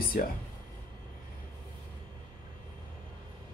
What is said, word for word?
Isso.